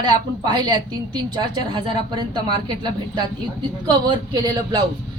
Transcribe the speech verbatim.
आपण पाहिल्या तीन तीन चार चार हजारापर्यंत मार्केटला भेटतात. इतकं वर्क केलेलं ब्लाऊज